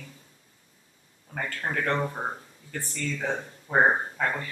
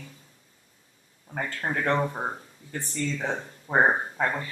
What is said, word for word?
when I turned it over, you could see the where I